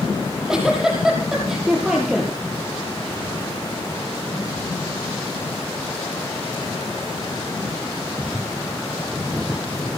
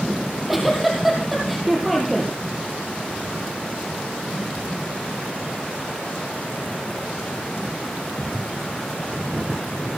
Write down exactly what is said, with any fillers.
You're quite good.